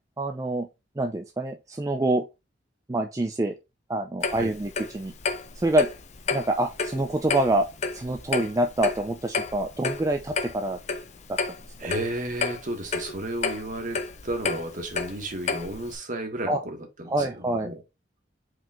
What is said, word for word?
あの、なんていうんですかね、その後、まあ、人生、あの、歩んでいくうちに、それがなんか、あ、その言葉がその通りになったと思った瞬間は、どんぐらい経ってからだったんですか？えーとですね、それを言われたのは私がにじゅうよんさいぐらいのあ、頃だったんですはいはい。けども、